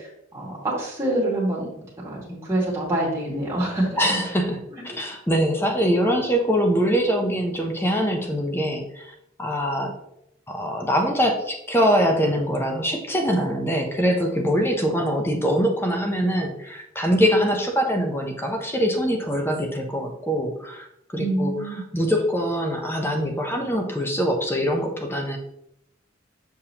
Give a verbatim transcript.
어 박스를 한번 어디다가 좀 구해서 넣어 봐야 되겠네요. 네. 사실 이런 식으로 물리적인 좀 제한을 두는 게 아 어 나 혼자 지켜야 되는 거라서 쉽지는 않은데 그래도 이렇게 멀리 두거나 어디 넣어 놓거나 하면은 단계가 하나 추가되는 거니까 확실히 손이 덜 가게 될 것 같고 그리고 음. 무조건 '아 나는 이걸 하루 종일 볼 수가 없어.' 이런 것보다는